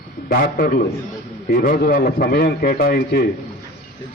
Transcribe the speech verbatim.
డాక్టర్లు ఈరోజు వాళ్ళ సమయం కేటాయించి